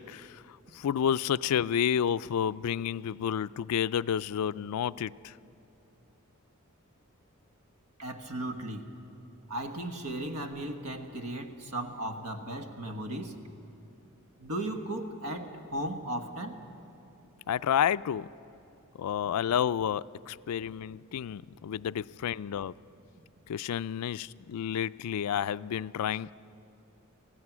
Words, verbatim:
Food was such a way of uh, bringing people together, does uh, not it? Absolutely. I think sharing a meal can create some of the best memories. Do you cook at home often? I try to. Uh, I love uh, experimenting with the different uh, cuisines lately. I have been trying